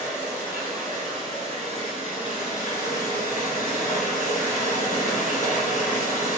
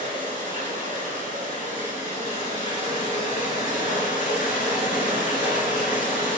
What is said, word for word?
(no speech)